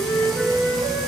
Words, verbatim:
(no speech)